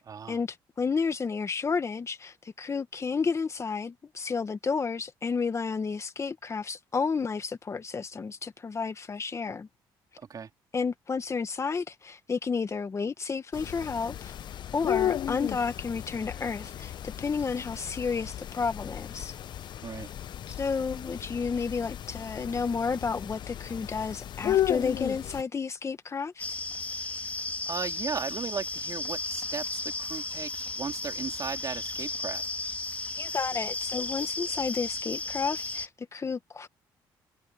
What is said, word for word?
Ah, And when there's an air shortage, the crew can get inside, seal the doors, and rely on the escape craft's own life support systems to provide fresh air. okay. And once they're inside, they can either wait safely for help or undock and return to Earth, depending on how serious the problem is. Right. So, would you maybe like to know more about what the crew does after they get inside the escape craft? Uh, yeah, I'd really like to hear what steps the crew takes once they're inside that escape craft. You got it. So, once inside the escape craft, the crew